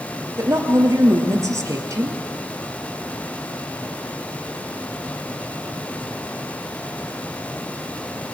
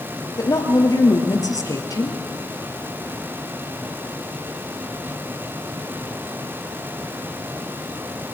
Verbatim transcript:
that not one of your movements escaped you?